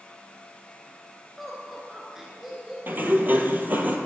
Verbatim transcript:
(no speech)